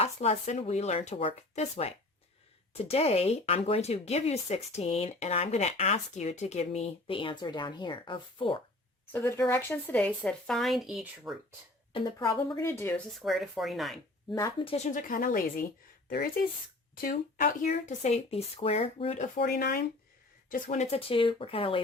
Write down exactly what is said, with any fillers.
last lesson, we learned to work this way. Today, I'm going to give you sixteen, and I'm going to ask you to give me the answer down here of four. So the directions today said find each root. And the problem we're going to do is the square root of forty-nine. Mathematicians are kind of lazy. There is a two out here to say the square root of forty-nine. Just when it's a two, we're kind of lazy.